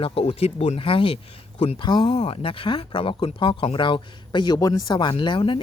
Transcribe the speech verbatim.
เราก็อุทิศบุญให้คุณพ่อนะคะเพราะว่าคุณพ่อของเราไปอยู่บนสวรรค์แล้วนั่น